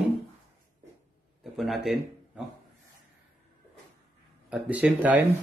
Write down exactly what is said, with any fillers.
Ito po natin, no? At the same time,